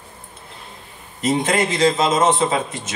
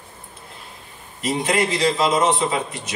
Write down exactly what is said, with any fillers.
Intrepido e valoroso partigiano,